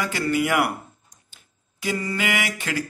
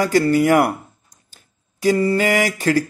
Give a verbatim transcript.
किन्नियां, किन्ने खिड़की